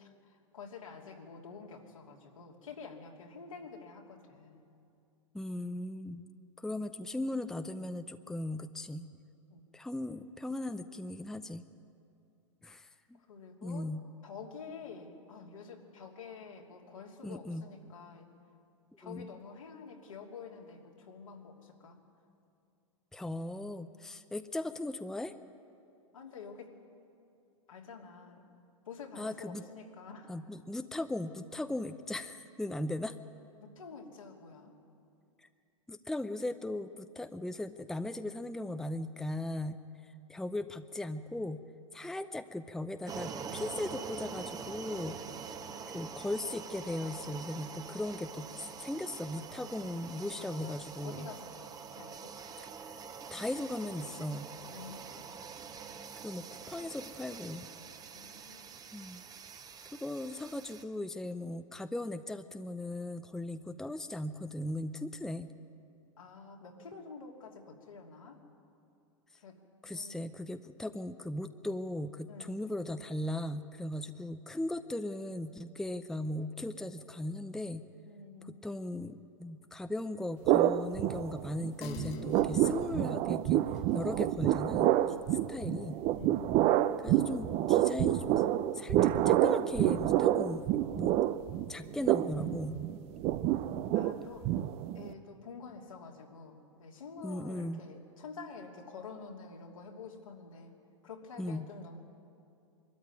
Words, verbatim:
거실에 아직 뭐 놓은 게 없어 가지고 티비 양옆에 횡댕그레 하거든. 음. 그러면 좀 식물을 놔두면은 쪼끔 그치. 음. 평 평안한 느낌이긴 하지. 그리고 음. 벽이 아 요즘 벽에 뭐 걸 수가 음음. 없으니까 벽이 음. 너무 회한이 비어 보이는데 이거 좋은 방법 없을까? 벽. 액자 같은 거 좋아해? 아 근데 여기 알잖아. 못을 박을 아 그 수가 무 없으니까. 아 무 무타공, 무타공 액자는 안 되나? 무타공 액자가 뭐야? 무타공 요새 또 무타 요새 남의 집에 사는 경우가 많으니까 벽을 박지 않고 살짝 그 벽에다가 핀셋을 꽂아 가지고 그 걸 수 있게 되어 있어. 요새는 또 그런 게 또 생겼어. 무타공 못이라고 해 가지고. 어디 가서 사? 다이소 가면 있어. 그리고 뭐 쿠팡에서도 팔고. 음. 그거 사 가지고 이제 뭐 가벼운 액자 같은 거는 걸리고 떨어지지 않거든. 은근히 튼튼해. 아 몇 킬로 정도까지 버티려나? 그 글쎄 그게 무타공 그 못도 그 응. 종류별로 다 달라. 그래 가지고 큰 것들은 무게가 뭐 오 킬로짜리도 가능한데 음. 보통 가벼운 거 거는 경우가 많으니까 요새는 또 이렇게 스몰하게 이렇게 여러 개 걸잖아, 스타일이. 그래서 좀 디자인이 좀 살짝 쬐끄맣게 무타공 뭐 작게 나오더라고. 나도 예 또 본 건 있어 가지고 네 식물 음음. 이렇게 천장에 이렇게 걸어 놓는 이런 거 해 보고 싶었는데 그렇게 하기엔 음. 좀 너무